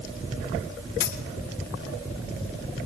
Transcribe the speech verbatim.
(no speech)